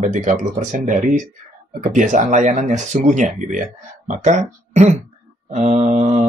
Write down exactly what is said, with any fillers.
tiga puluh persen dari kebiasaan layanan yang sesungguhnya gitu ya. Maka eh,